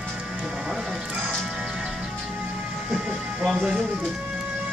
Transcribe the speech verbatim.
Vamos ajudar.